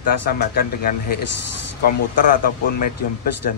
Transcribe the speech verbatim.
Kita samakan dengan H S komuter ataupun medium bus dan